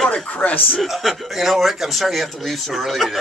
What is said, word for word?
What a crest. You know, Rick, I'm sorry you have to leave so early today.